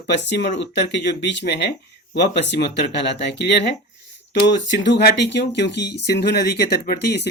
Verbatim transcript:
पश्चिम और उत्तर के जो बीच में है वह पश्चिमोत्तर कहलाता है। क्लियर है। तो सिंधु घाटी क्यों? क्योंकि सिंधु नदी के तट पर थी,